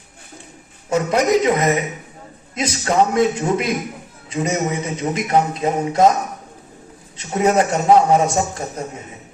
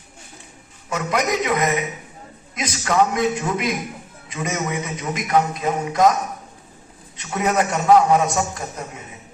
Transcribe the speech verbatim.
और पहले जो है इस काम में जो भी जुड़े हुए थे, जो भी काम किया, उनका शुक्रिया अदा करना हमारा सब कर्तव्य है।